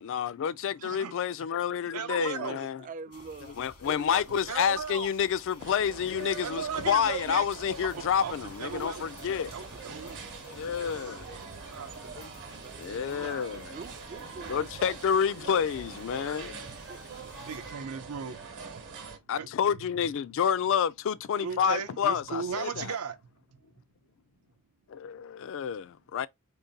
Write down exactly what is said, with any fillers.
No, go check the replays from earlier today, man. When when Mike was asking you niggas for plays and you niggas was quiet, I was in here dropping them. Nigga, don't forget. Yeah. Yeah. Go check the replays, man. I told you niggas, Jordan Love, two twenty-five plus. I said what you got? Yeah. Right.